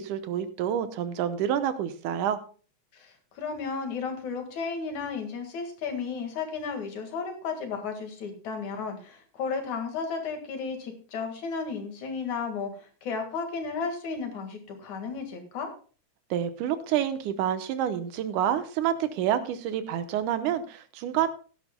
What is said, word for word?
기술 도입도 점점 늘어나고 있어요. 그러면 이런 블록체인이나 인증 시스템이 사기나 위조 서류까지 막아줄 수 있다면 거래 당사자들끼리 직접 신원 인증이나 뭐 계약 확인을 할 수 있는 방식도 가능해질까? 네, 블록체인 기반 신원 인증과 스마트 계약 기술이 발전하면 중간